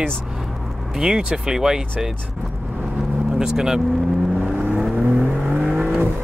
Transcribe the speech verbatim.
It's beautifully weighted. I'm just gonna